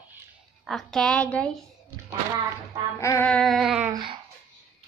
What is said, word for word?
Oke guys, cara pertama. Uh.